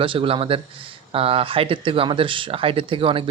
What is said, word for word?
সেগুলো আমাদের হাইটের থেকে আমাদের হাইটের থেকে অনেক